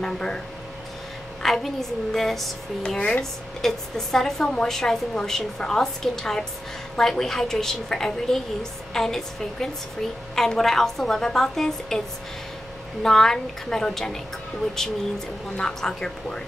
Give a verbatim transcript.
Remember, I've been using this for years. It's the Cetaphil Moisturizing Lotion for all skin types, lightweight hydration for everyday use, and it's fragrance free. And what I also love about this is non-comedogenic, which means it will not clog your pores.